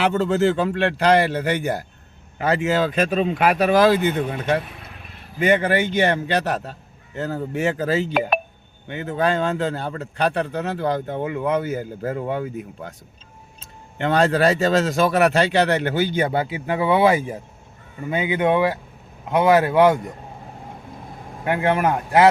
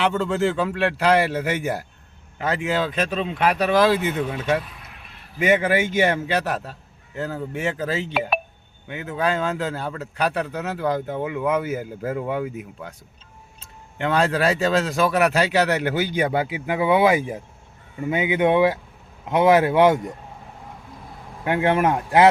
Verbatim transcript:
આપણું બધું કમ્પ્લીટ થાય એટલે થઈ જાય. આજે ખેતરમાં ખાતર વાવી દીધું ઘણખર, બેક રહી ગયા એમ કહેતા હતા એને, બેક રહી ગયા. મેં કીધું કાંઈ વાંધો નહીં, આપણે ખાતર તો નથી વાવતા, ઓલું વાવીએ એટલે ભેરું વાવી દઈશું પાછું. એમાં આજે રાતે પછી છોકરા થાક્યા હતા એટલે હોઈ ગયા, બાકી નકર વવાઈ જાય. પણ મેં કીધું હવે સવારે વાવજો, કારણ કે હમણાં ચાર